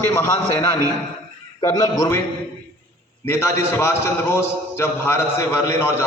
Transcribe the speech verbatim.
के महान सेनानी कर्नल गुरवे नेताजी सुभाष चंद्र बोस जब भारत से बर्लिन और